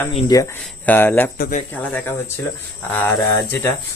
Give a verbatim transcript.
আমি ইন্ডিয়া ল্যাপটপে খেলা দেখা হচ্ছিল। আর যেটা